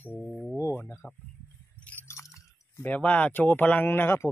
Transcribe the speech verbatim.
โอ้นะครับแบบว่าโชว์พลังนะครับผม